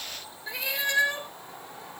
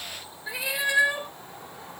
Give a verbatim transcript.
(no speech)